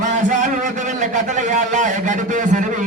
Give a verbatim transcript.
మా సాలు ఒక వెళ్ళ కథలు గడిపే సరివి